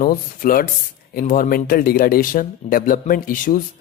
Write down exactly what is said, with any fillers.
floods, environmental degradation, development issues,